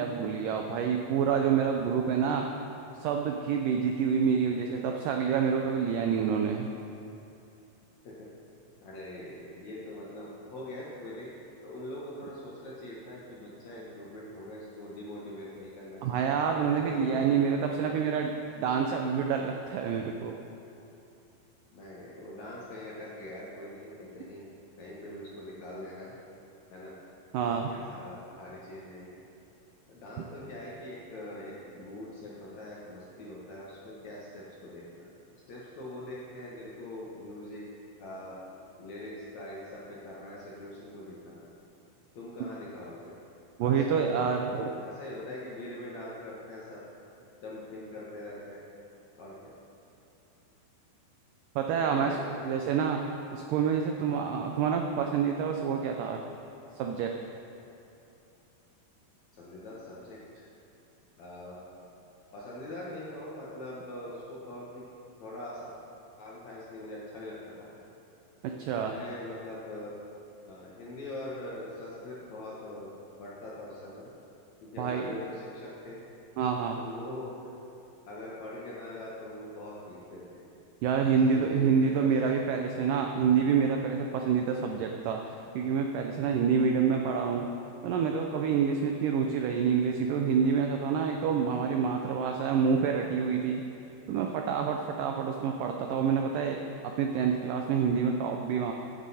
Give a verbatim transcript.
भूल गया भाई, पूरा जो मेरा ग्रुप है ना सब की बेइज्जती हुई मेरी वजह से, तब से अगली बार मेरे को कभी लिया नहीं उन्होंने। अरे ये तो मतलब हो गया कोई, तो उन लोगों को थोड़ा सोचना चाहिए था कि बच्चा इम्प्रूवमेंट होगा, इसको डिमोटिवेट नहीं करना। हाँ यार उन्होंने भी लिया नहीं मेरे, तब से ना फिर मेरा डांस अभी भी डर लगता है मेरे को। नहीं वो डांस कहीं अटक गया है, कोई नहीं, कहीं कहीं पे भी उसको निकाल देना है है ना। हाँ सारी चीज़ है ये। डांस तो क्या है कि एक एक मूड सेट होता है, मस्ती होता है, उसमें क्या स्टेप्स को देखना, स्टेप्स तो वो देखते हैं जिनको म्यूजिक का लिरिक्स का ये सब में करना है, सिचुएशन को दिखाना। तुम कहाँ दिखाओगे? वही तो यार। ऐसा ही होता है कि धीरे में डांस करते हैं सब, जंपिंग करते रहते हैं और पता है हमारे जैसे ना स्कूल में, जैसे तुम तुम्हारा पसंदीदा बस वो क्या था सब्जेक्ट? पसंदीदा सब्जेक्ट पसंदीदा नहीं हो, मतलब उसको कहो कि थोड़ा आसान था इसलिए मुझे अच्छा भी लगता था। अच्छा मैं मतलब अ, हिंदी और संस्कृत बहुत पढ़ता था उस समय, क्योंकि भाई। हमारे जो शिक्षक थे हाँ हाँ वो अगर पढ़ के ना जाए तो वो बहुत लिखते थे। यार हिंदी तो हिंदी तो मेरा भी पहले से ना, हिंदी भी मेरा पहले से पसंदीदा सब्जेक्ट था, क्योंकि मैं पहले से ना हिंदी मीडियम में पढ़ा हूँ, तो ना मेरे को कभी इंग्लिश में इतनी रुचि रही नहीं। इंग्लिश ही तो हिंदी में ऐसा था ना, एक तो हमारी मातृभाषा है, मुंह पे रटी हुई थी, तो मैं फटाफट फटाफट उसमें पढ़ता था। और मैंने पता है अपनी टेंथ क्लास में हिंदी में टॉप भी वहाँ